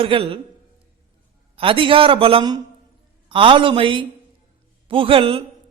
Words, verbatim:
அவர்கள் அதிகார பலம், ஆளுமை, புகழ்,